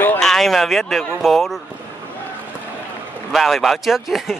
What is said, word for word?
Ai mà biết được bố vào phải báo trước chứ.